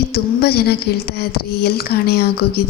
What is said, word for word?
ತುಂಬ ಜನ ಕೇಳ್ತಾ ಇದ್ರಿ ಎಲ್ಲಿ ಕಾಣೆ ಆಗೋಗಿದ್ಯಾ